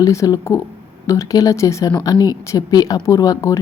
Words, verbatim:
పోలీసులకు దొరికేలా చేశాను అని చెప్పి అపూర్వ గోరి